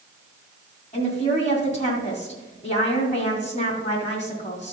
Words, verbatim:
In the fury of the tempest the iron bands snapped like icicles.